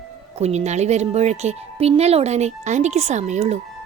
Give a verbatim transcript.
കുഞ്ഞുനാളി വരുമ്പോഴൊക്കെ പിന്നാലോടാനേ ആൻറ്റിക്ക് സമയമുള്ളൂ.